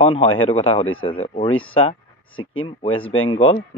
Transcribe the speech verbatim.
খন হয় সেইটো কথা সুধিছে যে উৰিষ্যা, ছিকিম, ৱেষ্ট বেংগল